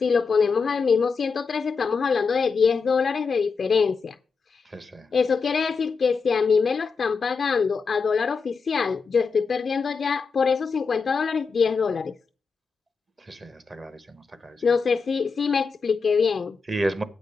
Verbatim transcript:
Si lo ponemos al mismo ciento trece, estamos hablando de diez dólares de diferencia. Sí, sí. Eso quiere decir que si a mí me lo están pagando a dólar oficial, yo estoy perdiendo ya por esos cincuenta dólares, diez dólares. Sí, sí, está clarísimo, está clarísimo. No sé si, si me expliqué bien. Sí, es muy,